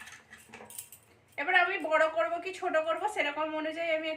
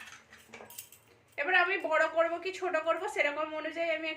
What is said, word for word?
এবার আমি বড় করব কি ছোট করব সেরকম অনুযায়ী আমি